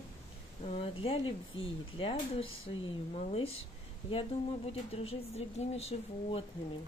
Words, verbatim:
для любви, для души. Малыш, я думаю, будет дружить с другими животными.